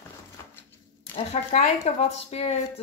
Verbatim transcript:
En ga kijken wat Spirit